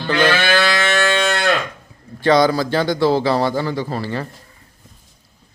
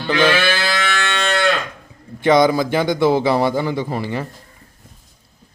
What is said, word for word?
ਚਾਰ ਮੱਝਾਂ ਤੇ ਦੋ ਗਾਵਾਂ ਤੁਹਾਨੂੰ ਦਿਖਾਉਣੀਆਂ।